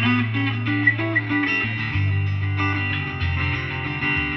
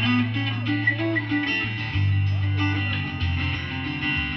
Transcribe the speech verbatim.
(no speech)